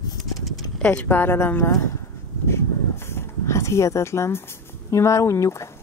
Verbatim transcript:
Egy pár elemmel. Hát hihetetlen. Mi már unjuk.